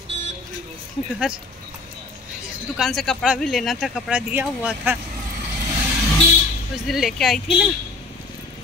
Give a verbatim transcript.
घर दुकान से कपड़ा भी लेना था, कपड़ा दिया हुआ था, कुछ दिन लेके आई थी ना।